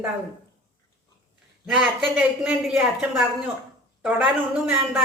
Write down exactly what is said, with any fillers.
ഉണ്ടാവും. ഞാൻ അച്ഛൻ കഴിക്കണില്ല. അച്ഛൻ പറഞ്ഞു തൊടാനൊന്നും വേണ്ട.